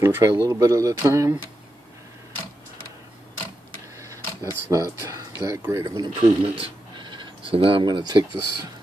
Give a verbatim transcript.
I'm going to try a little bit at a time. That's not that great of an improvement. So now I'm going to take this